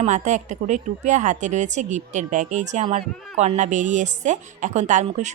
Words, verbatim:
মাথায় একটা করে টুপি আর হাতে রয়েছে গিফটের ব্যাগ। এই যে আমার কন্যা বেরিয়ে এসছে, এখন তার মুখে